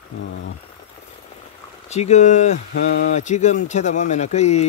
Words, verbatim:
어, 지금 어, 지금 쳐다보면은 거의